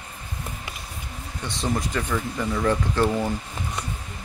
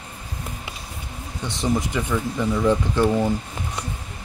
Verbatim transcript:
Feels so much different than the replica one.